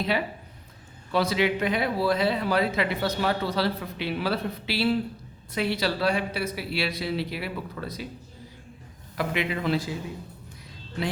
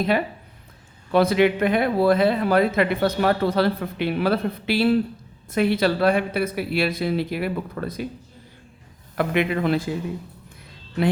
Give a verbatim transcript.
है, कौन सी डेट पे है, वो है हमारी thirty first March two thousand fifteen, मतलब फिफ्टीन से ही चल रहा है, अभी तक इसका ईयर चेंज नहीं किया गया। बुक थोड़ी सी अपडेटेड होनी चाहिए थी।